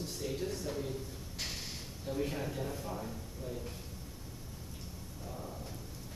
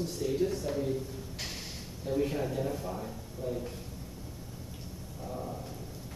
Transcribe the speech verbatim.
stages that we that we can identify, like uh,